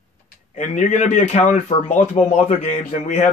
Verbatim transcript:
and you're going to be accounted for multiple, multiple games, and we have